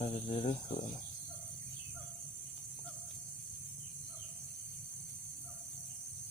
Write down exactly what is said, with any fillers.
Really? Bueno.